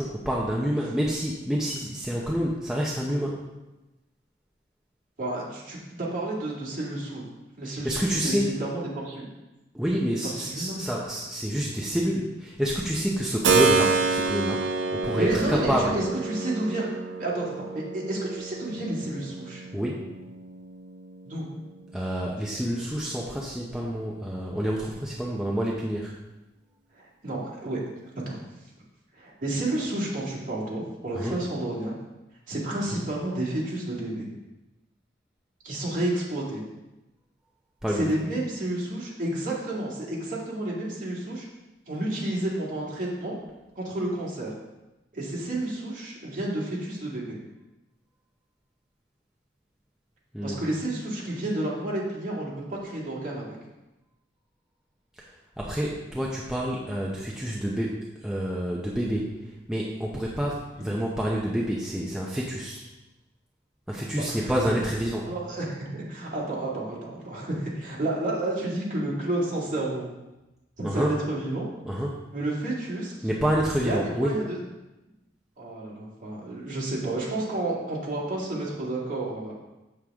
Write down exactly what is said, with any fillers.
On parle d'un humain, même si, même si c'est un clone, ça reste un humain. Bah, tu tu as parlé de, de cellules souches. Les cellules Est-ce que tu souches, c'est sais... évidemment des parties, Oui, mais des parties c'est humaines. ça, c'est juste des cellules. Est-ce que tu sais que ce clone-là, ce clone-là, on pourrait Mais être non, mais tu- capable... est-ce que tu sais d'où vient. Mais attends, attends. Mais est-ce que tu sais d'où viennent les cellules souches? Oui, D'où? euh, les cellules souches sont principalement... euh, on les retrouve principalement dans la moelle épinière. Non, ouais, attends. Les cellules souches dont tu parles, toi, pour la Mhm. création d'organes, c'est principalement des fœtus de bébés qui sont réexploités. Pas C'est lui. les mêmes cellules souches, exactement, c'est exactement les mêmes cellules souches qu'on utilisait pendant un traitement contre le cancer. Et ces cellules souches viennent de fœtus de bébés. Parce que Hmm. les cellules souches qui viennent de la moelle épinière, on ne peut pas créer d'organes avec. Après, toi, tu parles euh, de fœtus de, bé- euh, de bébé, mais on pourrait pas vraiment parler de bébé, c'est c'est un fœtus. Un fœtus n'est pas un être vivant. Non. Attends, attends, attends, attends. Là, là, là, tu dis que le clone sans cerveau, c'est un être Uhum, vivant, uhum. mais le fœtus, N'est pas un être il y a vivant, des oui. moyens de. Oh là là, enfin, je sais pas. Je pense qu'on qu'on pourra pas se mettre d'accord